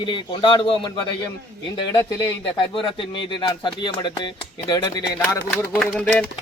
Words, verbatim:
கொண்டாடுவோம் என்பதையும் இந்த இடத்திலே இந்த கற்பூரத்தின் மீது நான் சத்தியம் எடுத்து இந்த இடத்திலே நான் கூறுகின்றேன்.